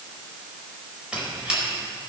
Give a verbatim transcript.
(no speech)